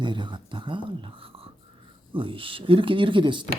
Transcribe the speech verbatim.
내려갔다가 올라가고 으이씨. 이렇게 이렇게 됐을 때